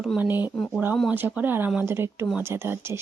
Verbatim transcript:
মানে ওরাও মজা করে আর আমাদেরও একটু মজা দেওয়ার চেষ্টা